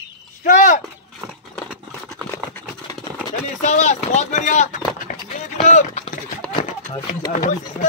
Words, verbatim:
Start. चलिए शाबाश, बहुत बढ़िया।